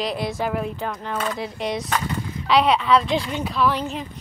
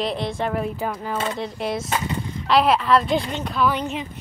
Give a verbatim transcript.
it is. I really don't know what it is. I ha have just been calling him